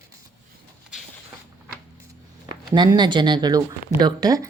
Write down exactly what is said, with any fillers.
ನನ್ನ ಜನಗಳು ಡಾಕ್ಟರ್